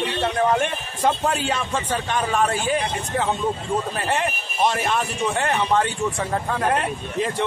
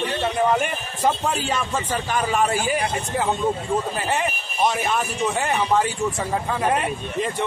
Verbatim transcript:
करने वाले सब पर ये आफत सरकार ला रही है, इसके हम लोग विरोध में है। और आज जो है हमारी जो संगठन है ये जो